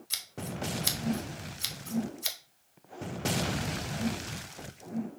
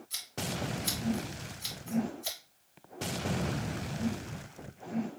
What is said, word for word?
(no speech)